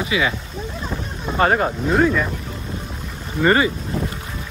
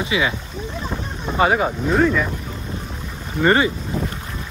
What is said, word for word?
暑いね。あ、だからぬるいね。ぬるい。